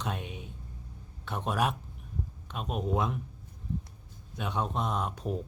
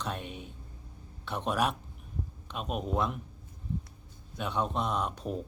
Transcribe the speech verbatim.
ใครเขาก็รักเขาก็หวงแล้วเขาก็ผูก